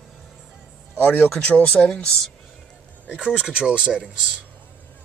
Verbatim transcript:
audio control settings, and cruise control settings.